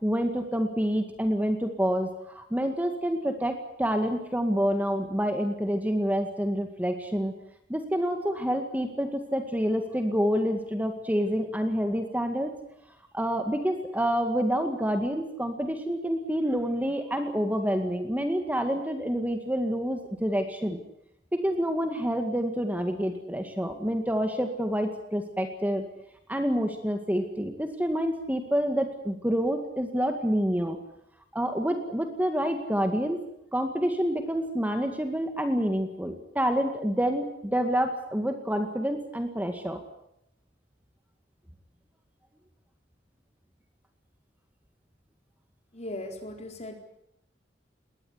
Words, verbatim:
when to compete, and when to pause. Mentors can protect talent from burnout by encouraging rest and reflection. This can also help people to set realistic goals instead of chasing unhealthy standards. Uh, because uh, without guardians, competition can feel lonely and overwhelming. Many talented individuals lose direction because no one helped them to navigate pressure. Mentorship provides perspective and emotional safety. This reminds people that growth is not linear. Uh, with, with the right guardians, competition becomes manageable and meaningful. Talent then develops with confidence and pressure. Yes, what you said